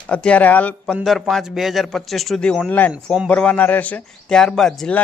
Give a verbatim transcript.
અત્યારે હાલ પંદર પાંચ બે હજાર પચીસ સુધી ઓનલાઈન ફોર્મ ભરવાના રહેશે. ત્યારબાદ જિલ્લા